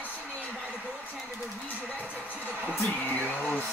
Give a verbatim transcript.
By the goaltender to redirect it to the